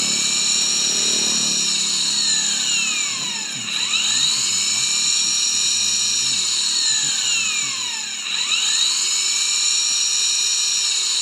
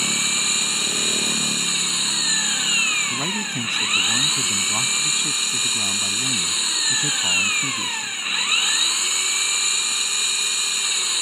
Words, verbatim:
The writer thinks that the worms had been brought to the ships to the ground by rain, which had fallen previously.